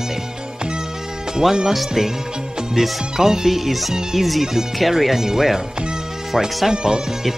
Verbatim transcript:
One last thing, this Comfy is easy to carry anywhere. For example, it